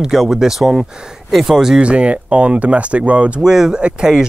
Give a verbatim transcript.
I'd go with this one if I was using it on domestic roads with occasional